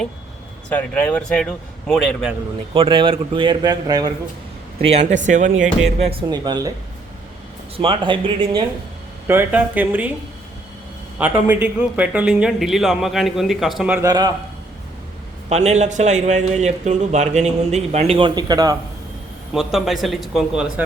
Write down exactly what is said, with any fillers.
Sorry driver side మూడు air బ్యాగులు ఉన్నాయి. కో డ్రైవర్కు టూ ఎయిర్ బ్యాగ్, డ్రైవర్కు త్రీ, అంటే సెవెన్ ఎయిట్ ఎయిర్ బ్యాగ్స్ ఉన్నాయి బండ్లే. Smart hybrid engine Toyota కెమ్రీ automatic petrol engine ఢిల్లీలో అమ్మకానికి ఉంది. కస్టమర్ ధర పన్నెండు లక్షల ఇరవై ఐదు వేలు చెప్తుండు, బార్గెనింగ్ ఉంది. ఈ బండి కొంటే ఇక్కడ మొత్తం పైసలు ఇచ్చి కొనుక్కోవాలి సార్.